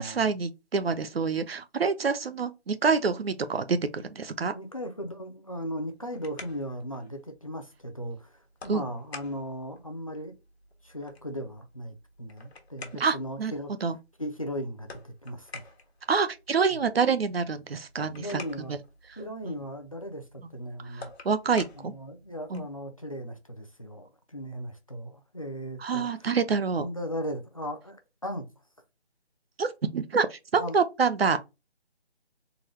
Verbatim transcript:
さいに行ってまでそういう、あれ、じゃあ、その、二階堂ふみとかは出てくるんですか？二階ふどあの、二階堂ふみは、まあ、出てきますけど、うん。まあ、あの、あんまり主役ではないですね。で、別あ、なるのヒロほど。ヒヒロインが出てきますね。あ、ヒロインは誰になるんですか？にヒロインはさくめ。ヒロインうん。は誰でしたっうん。けね、あの若い子？あの、いや、うん。あの、綺麗な人ですよ。綺麗な人。えっと、はあ、誰だろう。だ誰あ、アン、うん、そうアンだったんだ。